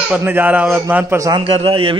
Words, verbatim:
पढ़ने जा रहा है और अदनान परेशान कर रहा है। ये भी